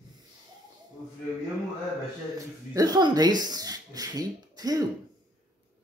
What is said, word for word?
This one tastes cheap too.